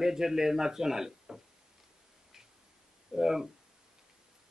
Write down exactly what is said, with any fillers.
alegerile naționale.